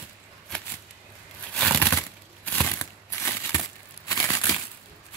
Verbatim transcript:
(no speech)